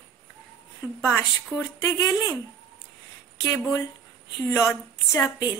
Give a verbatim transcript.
বাস করতে গেলে কেবল লজ্জা পেলাম।